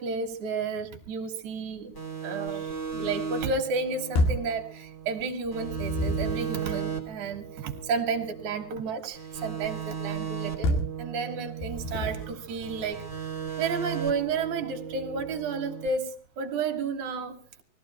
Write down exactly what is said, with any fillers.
place where you see, uh, like what you are saying is something that every human faces, every human, and sometimes they plan too much, sometimes they plan too little, and then when things start to feel like, where am I going? Where am I drifting? What is all of this? What do I do now?